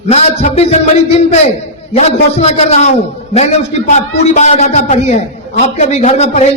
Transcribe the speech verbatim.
मैं आज छब्बीस जनवरी दिन पे यह घोषणा कर रहा हूं, मैंने उसकी पूरी बायोडाटा पढ़ी है, आपके भी घर में पढ़ेंगे।